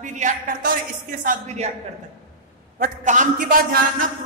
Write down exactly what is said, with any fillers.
भी रिएक्ट करता है और इसके साथ भी रिएक्ट करता है। बट काम की बात ध्यान रखना,